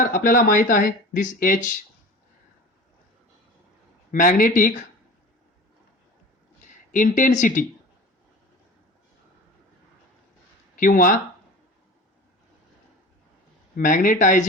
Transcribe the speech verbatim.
आपल्याला माहित आहे दिस एच मॅग्नेटिक इंटेन्सिटी किंवा मॅग्नेटायझिंग